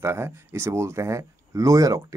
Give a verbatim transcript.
है, इसे बोलते हैं लोअर ऑक्टेव।